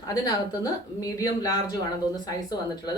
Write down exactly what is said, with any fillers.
അതിനകത്തുനിന്ന് മീഡിയം ലാർജും ആണ് തോന്നുന്നു സൈസ് വന്നിട്ടുള്ളത്.